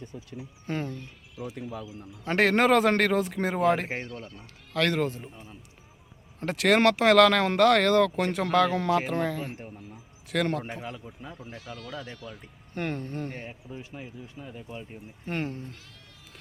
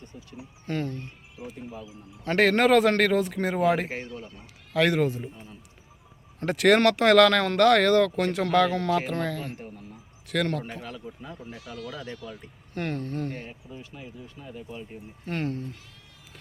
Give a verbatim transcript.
అంటే ఎన్నో రోజు అండి ఈ రోజుకి మీరు వాడి? ఐదు రోజులు. అంటే చేను మొత్తం ఇలానే ఉందా, ఏదో కొంచెం భాగం మాత్రమే? చేను మొత్తం ఎకరాలు కొట్టినా రెండు ఎకరాలు కూడా అదే క్వాలిటీ, ఎక్కడ చూసినా ఎటు చూసినా అదే క్వాలిటీ ఉంది.